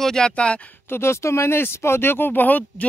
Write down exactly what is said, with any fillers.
हो जाता है। तो दोस्तों मैंने इस पौधे को बहुत जो